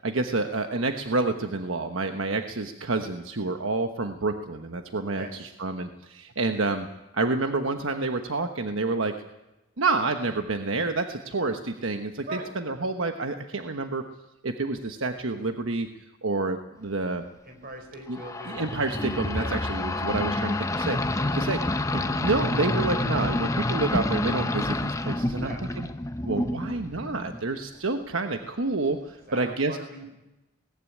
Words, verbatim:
I guess, a a an ex-relative-in-law, my my ex's cousins who are all from Brooklyn, and that's where my Okay. ex is from, and and, um, I remember one time they were talking, and they were like, "Nah, I've never been there, that's a touristy thing." It's like they'd Right. spend their whole life I I can't remember if it was the Statue of Liberty or the Empire State the Building. Empire State Building, that's actually was what I was trying to think to say to say. No, they were like, "Nah, when people live out there, they don't visit these places," and I'm thinking, "Well, why not? They're still kinda cool," but I Sounds guess fun to me.